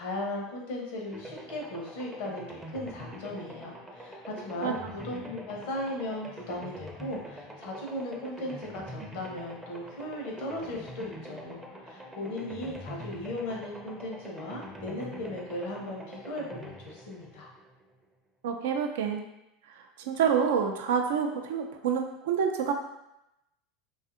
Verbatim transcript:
다양한 콘텐츠를 쉽게 볼 수 있다는 게 큰 장점이에요. 하지만 구독자가 쌓이면 부담이 되고 자주 보는 콘텐츠가 적다면 또 효율이 떨어질 수도 있죠. 본인이 자주 이용하는 콘텐츠와 내는 금액을 한번 비교해 보면 좋습니다. 그렇게 해볼게. 진짜로 자주 보- 보는 콘텐츠가